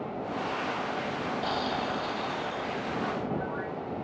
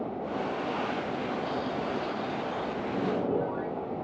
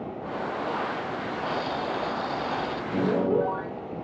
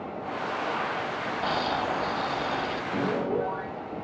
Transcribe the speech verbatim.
(no speech)